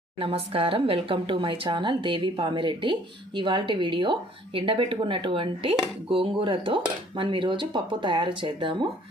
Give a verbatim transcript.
నమస్కారం, welcome to my channel దేవి పామిరెడ్డి. ఇవాల్టి video ఎండబెట్టుకున్నటువంటి గోంగూరతో మనం ఈరోజు పప్పు తయారు చేద్దాము.